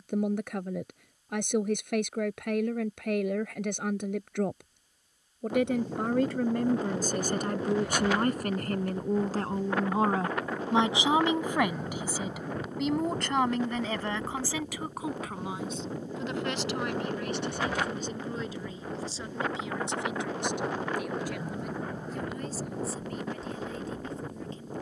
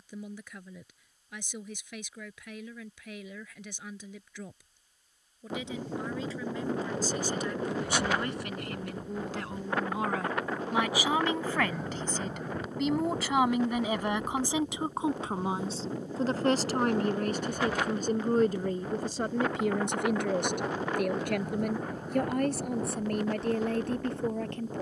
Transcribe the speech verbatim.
them on the coverlet, I saw his face grow paler and paler and his underlip drop. What did unhurried remembrances had I brought life in him in all their olden horror? My charming friend, he said, be more charming than ever, consent to a compromise. For the first time he raised his head from his embroidery with a sudden appearance of interest. The old gentleman, your eyes answer me, my dear lady, before I can